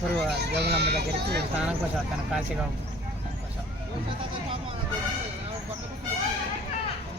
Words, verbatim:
జోగులమ్మ దగ్గరికి స్నానం కోసం వస్తాను కార్తీక